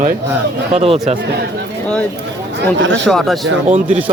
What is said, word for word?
ভাই কত বলছে আজকে? উনত্রিশশো আঠাশশো উনত্রিশশো